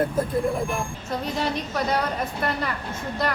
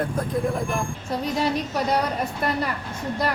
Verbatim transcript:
व्यक्त केलेला आहे. संविधानिक पदावर असताना सुद्धा